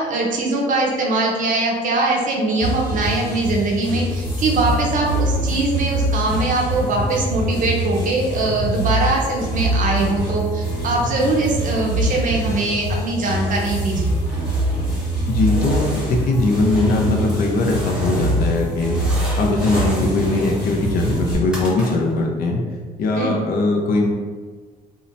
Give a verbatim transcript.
अ, चीज़ों का इस्तेमाल किया या क्या ऐसे नियम अपनाए अपनी ज़िंदगी में कि वापस आप उस चीज़ में, उस काम में आप वापस मोटिवेट होके अ, दोबारा से उसमें आए हो? तो आप ज़रूर इस अ, विषय में हमें अपनी जानकारी दीजिए। जी, तो देखिए जीवन में ना मतलब कई बार ऐसा हो जाता है कि अब जैसे मान लीजिए कोई नई एक्टिविटी चालू करते हैं, कोई हॉबी चालू करते हैं या हुँ। अ, कोई